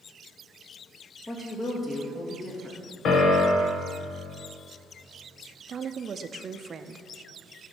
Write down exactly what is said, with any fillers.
What he will do will be different. Donovan was a true friend.